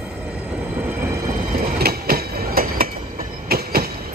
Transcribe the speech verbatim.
(no speech)